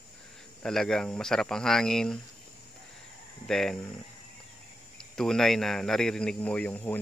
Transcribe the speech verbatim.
Talagang masarap ang hangin. Then tunay na naririnig mo yung huni